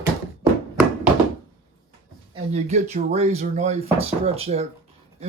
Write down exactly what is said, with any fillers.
and you get your razor knife and stretch that